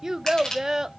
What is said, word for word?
You go, girl.